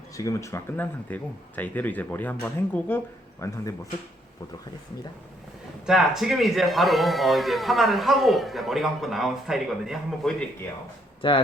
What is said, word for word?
지금은 중화 끝난 상태고, 자 이대로 이제 머리 한번 헹구고 완성된 모습 보도록 하겠습니다. 자 지금 이제 바로 어 이제 파마를 하고 이제 머리 감고 나온 스타일이거든요. 한번 보여드릴게요.